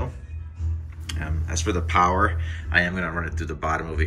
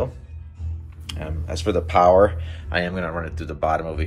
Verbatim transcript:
Um, as for the power, I am going to run it through the bottom over